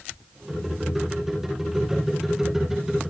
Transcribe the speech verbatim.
(no speech)